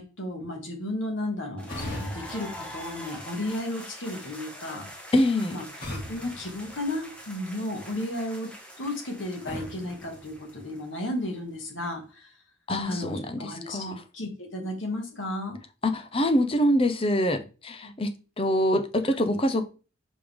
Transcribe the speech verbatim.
えっと、まあ、自分のなんだろう、できることに折り合いをつけるというか、ええまあ、僕の希望かなの折り合いをどうつけていればいけないかということで今悩んでいるんですが、ああ、あの、そうなんおです話か。聞いていただけますか？あ、はい、もちろんです。えっと、ちょっとご家族